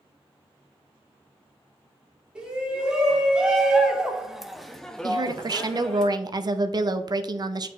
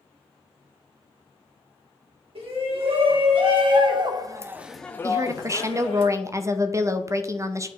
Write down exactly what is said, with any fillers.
He heard a crescendo roaring as of a billow breaking on the shore.